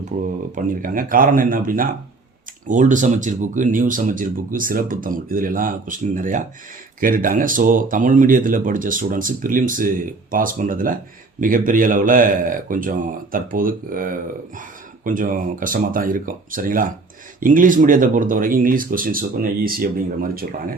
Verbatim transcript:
பண்ணியிருக்காங்க. காரணம் என்ன அப்படின்னா, ஓல்டு சமச்சீர் புக்கு, நியூ சமச்சீர் புக்கு, சிறப்பு தமிழ், இதில் எல்லாம் கொஸ்டின் நிறையா கேட்டுட்டாங்க. ஸோ தமிழ் மீடியத்தில் படித்த ஸ்டூடெண்ட்ஸு ப்ரிலிம்ஸு பாஸ் பண்ணுறதுல மிகப்பெரிய அளவில் கொஞ்சம் தற்போது கொஞ்சம் கஷ்டமாக தான் இருக்கும். சரிங்களா? இங்கிலீஷ் மீடியத்தை பொறுத்த வரைக்கும் இங்கிலீஷ் கொஸ்டின்ஸ் கொஞ்சம் ஈஸி அப்படிங்கிற மாதிரி சொல்கிறாங்க.